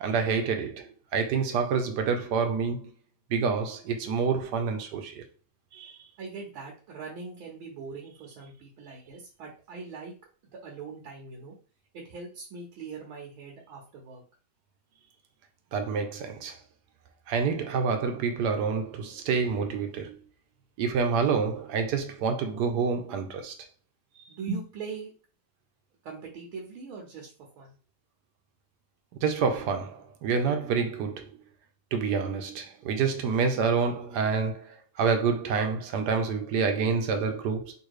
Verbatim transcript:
and I hated it. I think soccer is better for me because it's more fun and social. I get that running can be boring for some people, I guess, but I like the alone time, you know. It helps me clear my head after work. That makes sense. I need to have other people around to stay motivated. If I'm alone, I just want to go home and rest. Do you play competitively or just for fun? Just for fun. We are not very good, to be honest. We just mess around and have a good time. Sometimes we play against other groups.